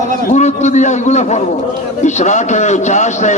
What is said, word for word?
গুরুত্ব দিয়ে এগুলো করবো। ইশরাকে চাষ